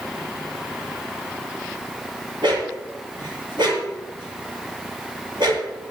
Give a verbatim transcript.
(no speech)